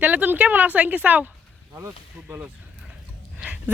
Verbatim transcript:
তাহলে তুমি কেমন আছো এনকে চাও? ভালো আছি, খুব ভালো আছি।